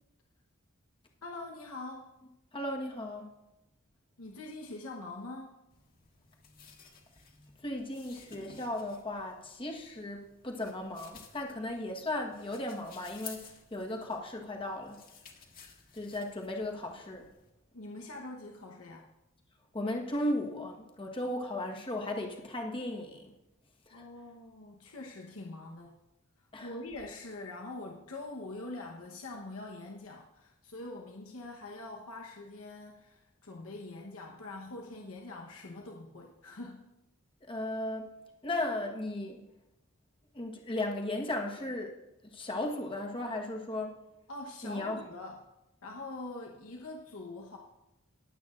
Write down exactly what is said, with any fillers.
Hello，你好，Hello，你好。你最近学校忙吗？最近学校的话，其实不怎么忙，但可能也算有点忙吧，因为有一个考试快到了，就是在准备这个考试。你们下周几考试呀？我们周五，我周五考完试，我还得去看电影。哦，确实挺忙的。我也是，然后我周五有两个项目要演讲，所以我明天还要花时间准备演讲，不然后天演讲什么都不会。呃，那你，嗯，两个演讲是小组的，说还是说哦，小你要？组的，然后一个组好。